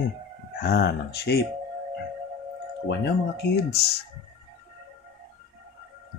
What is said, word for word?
Yan ang shape. Kuha nyo mga kids.